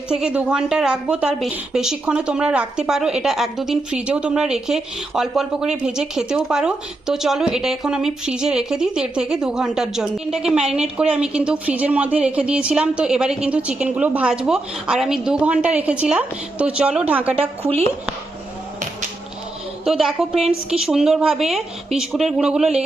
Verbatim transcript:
থেকে দু ঘন্টা রাখবো, তার বেশিক্ষণও তোমরা রাখতে পারো। এটা এক দুদিন ফ্রিজেও তোমরা রেখে অল্প অল্প করে ভেজে খেতেও পারো। তো চলো এটা এখন আমি ফ্রিজে রেখে দিই দেড় থেকে দু ঘন্টার জন্য। চিকেনটাকে ম্যারিনেট করে আমি কিন্তু ফ্রিজের মধ্যে রেখে দিয়েছিলাম। তো এবারে কিন্তু চিকেনগুলো ভাজবো, আর আমি দু ঘন্টা রেখেছিলাম। তো চলো ঢাকাটা খুলি। তো দেখো ফ্রেন্ডস কি সুন্দরভাবে বিস্কুটের গুঁড়োগুলো লেগে